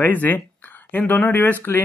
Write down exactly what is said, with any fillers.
है इन दोनों device clean